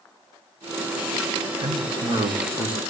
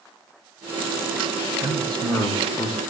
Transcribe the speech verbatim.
Kan semua belum.